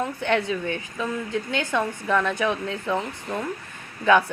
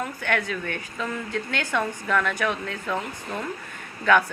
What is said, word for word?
songs as you wish, तुम जितने songs गाना चाहो उतने सॉन्ग्स तुम गा सकते